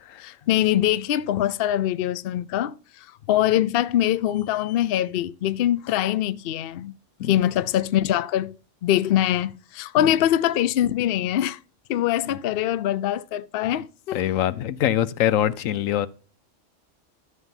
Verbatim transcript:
नहीं नहीं, देखे बहुत सारा वीडियोस है उनका। और इनफैक्ट मेरे होम टाउन में है भी, लेकिन ट्राई नहीं किए हैं कि मतलब सच में जाकर देखना है। और मेरे पास इतना पेशेंस भी नहीं है कि वो ऐसा करे और बर्दाश्त कर पाए। सही बात है, कहीं उसका रॉड छीन लिया।